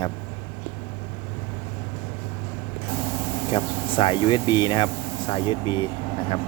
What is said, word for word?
ครับกับสาย ยู เอส บี นะครับสาย ยู เอส บี นะครับ